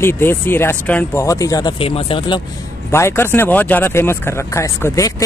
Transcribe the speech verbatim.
देसी रेस्टोरेंट बहुत ही ज्यादा फेमस है, मतलब बाइकर्स ने बहुत ज्यादा फेमस कर रखा है इसको। देखते